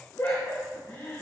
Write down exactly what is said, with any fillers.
(no speech)